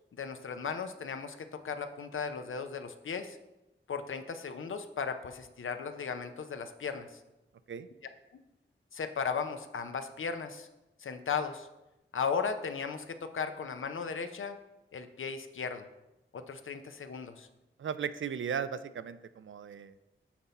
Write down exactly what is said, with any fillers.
de nuestras manos, teníamos que tocar la punta de los dedos de los pies por treinta segundos para, pues, estirar los ligamentos de las piernas. Okey. Ya. Separábamos ambas piernas, sentados. Ahora teníamos que tocar con la mano derecha el pie izquierdo, otros treinta segundos. O sea, flexibilidad, básicamente, como de